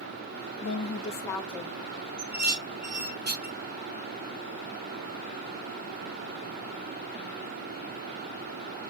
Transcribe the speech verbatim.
Then he dismounted.